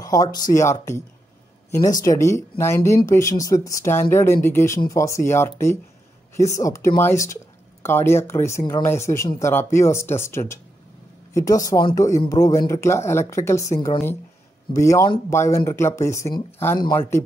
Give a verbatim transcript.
Hot C R T. In a study, nineteen patients with standard indication for C R T, his optimized cardiac resynchronization therapy was tested. It was found to improve ventricular electrical synchrony beyond biventricular pacing and multi